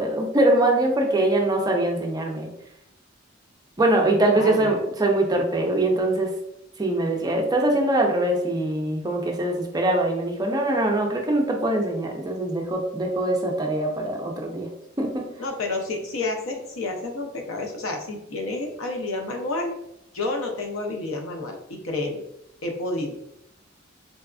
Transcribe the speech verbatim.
pero más bien porque ella no sabía enseñarme. Bueno, y tal vez yo soy, soy muy torpe, y entonces sí me decía, estás haciendo al revés, y como que se desesperaba, y me dijo, no, no, no, no, creo que no te puedo enseñar, entonces dejó, dejó esa tarea para otro día. No, pero si, si haces si haces rompecabezas, o sea, si tienes habilidad manual, yo no tengo habilidad manual, y créeme, he podido.